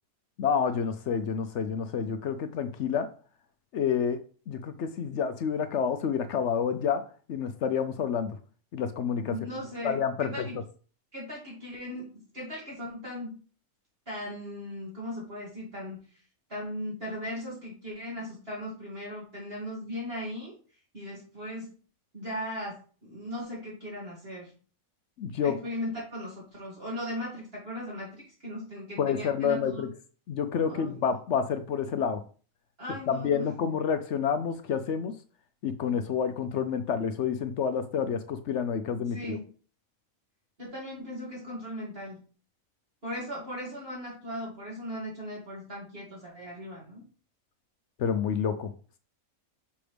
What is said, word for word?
No, yo no sé, yo no sé, yo no sé. Yo creo que tranquila. eh, yo creo que si ya se hubiera acabado, se hubiera acabado ya y no estaríamos hablando. Y las No comunicaciones sé, estarían ¿qué tal que, perfectas. qué tal que quieren, qué tal que son tan, tan, ¿cómo se puede decir? Tan, tan perversos que quieren asustarnos primero, tenernos bien ahí y después ya no sé qué quieran hacer, Yo, experimentar con nosotros. O lo de Matrix, ¿te acuerdas de Matrix? Que nos ten- que puede tenía, ser lo de eran todos. Matrix. Yo creo que Ay, va, va a ser por ese lado. ay, Están no. viendo cómo reaccionamos, qué hacemos y con eso va el control mental. Eso dicen todas las teorías conspiranoicas de mi tío. Sí, yo también pienso que es control mental. Por eso, por eso no han actuado, por eso no han hecho nada, por eso están quietos ahí arriba, ¿no? Pero muy loco.